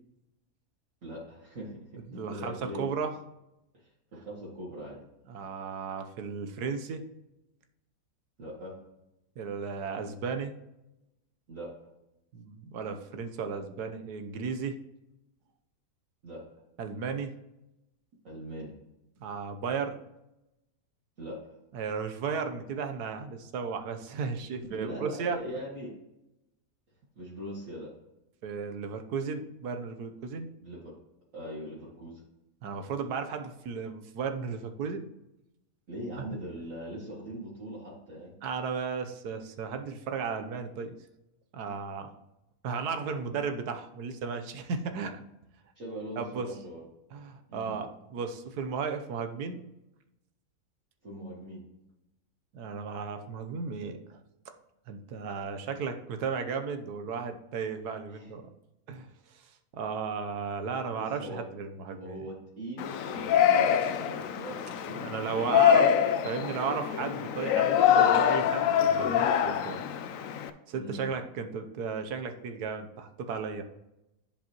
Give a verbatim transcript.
لا. ده الخمسة ليه؟ الكبرى. في الخمسة الكبرى عادي. آه في الفرنسي. لا. الأسباني. لا. ولا فرنسي ولا أسباني، إنجليزي. لا. ألماني. ألماني. آه باير. لا. يعني مش بايرن كده، احنا هنتسوح بس. ماشي، في لا لا بروسيا. يعني. مش بروسيا، لا. في ليفركوزن، بايرن ليفركوزن. ليفر. ايوه ليفركوزن. انا المفروض ابقى عارف حد في في بايرن ليفركوزن. ليه يا عم؟ دول لسه واخدين بطولة حتى يعني. انا بس بس محدش بيتفرج على الماني طيب. آه هنعرف المدرب بتاعهم اللي لسه ماشي. تشابي طب الونسو يا بص. باشا. امم اه بص، في المهاجم في مهاجمين. في المهاجمين. انا في مهاجمين مين؟ انت شكلك متابع جامد والواحد تايه بقى اللي منه. آه لا، انا ما بص اعرفش حد هو غير المهاجمين. هو تقيل انا لو اعرف، فاهمني، لو اعرف حد طيب عايز اي حد في الدنيا. بس انت امم شكلك انت أنت شكلك كتير جامد، انت حطيت عليا.